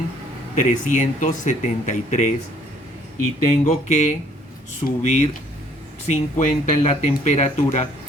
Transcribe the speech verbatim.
trescientos setenta y tres y tengo que subir cincuenta en la temperatura